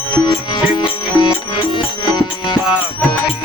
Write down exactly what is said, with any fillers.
(no speech)